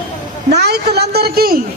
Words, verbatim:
నాయకులందరికీ